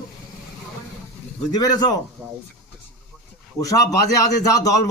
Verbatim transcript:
বুঝতে পেরেছো? ওসব বাজে আজে যা দল